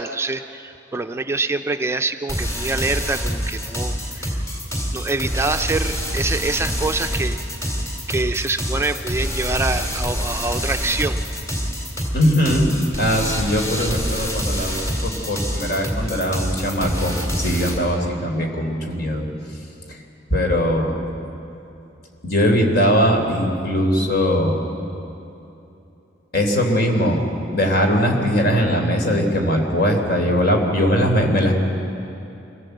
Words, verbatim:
Entonces, por lo menos yo siempre quedé así como que muy alerta, como que no, no evitaba hacer ese, esas cosas que, que se supone que podían llevar a, a, a otra acción. Uh-huh. Ah, sí, yo por ejemplo, cuando la, por, por primera vez cuando era un chamaco, sí andaba así también con mucho miedo. Pero yo evitaba incluso eso mismo, dejar unas tijeras en la mesa, disque mal puesta. Yo, la, yo me las... Me, me las